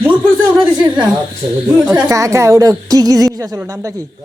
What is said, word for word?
কাকা ওটা কি কি জিনিস আসলে নামটা কি?